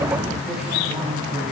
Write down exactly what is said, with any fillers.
(no speech)